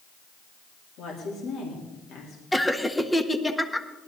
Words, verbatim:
What's his name? Asked. Yeah.